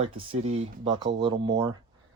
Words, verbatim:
like the city buckle a little more.